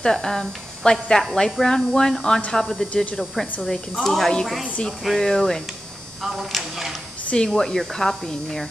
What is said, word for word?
the um, like that light brown one on top of the digital print so they can see oh, how you right. can see okay. through and oh, okay, yeah. seeing what you're copying there.